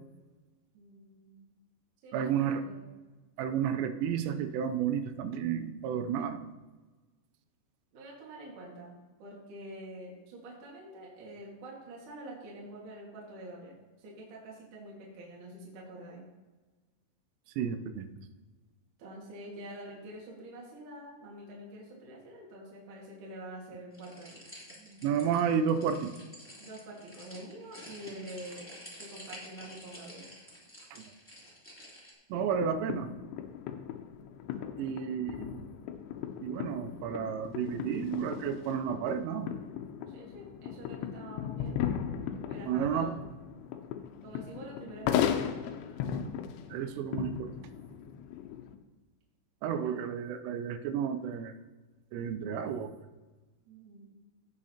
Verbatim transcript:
Algunas, algunas repisas que quedan bonitas también, adornadas. Lo voy a tomar en cuenta, porque supuestamente el cuarto, la sala la quieren volver el cuarto de Gabriel. Sé que esta casita es muy pequeña, no sé si te acordáis. Sí, es pequeño. Sí. Entonces ya Gabriel quiere su privacidad, mami también quiere su privacidad, entonces parece que le van a hacer el cuarto ahí. Nada más hay dos cuartitos. Dos cuartitos, el mío y el que comparten mami con Gabriel. No vale la pena. Y, y bueno, para dividir, no hay que poner una pared, ¿no? Sí, sí, eso es lo que estábamos viendo. Pero poner una... Como decimos, lo primero es... Eso es lo más importante. Claro, porque la idea, la idea es que no te, te entre agua.